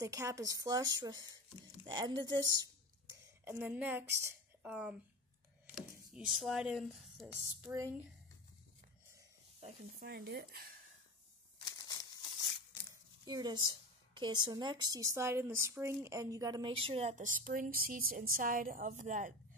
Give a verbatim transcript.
the cap is flush with the end of this. And then next, um, you slide in the spring, if I can find it. Here it is. Okay, so next you slide in the spring, and you got to make sure that the spring seats inside of that